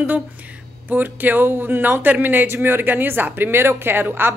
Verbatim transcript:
porque eu não terminei de me organizar. Primeiro eu quero